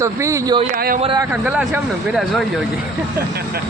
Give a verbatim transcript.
તો પી ગયો. અહીંયા અમારે આખા ગ્લાસ એમ ને પેલા જોઈ લો.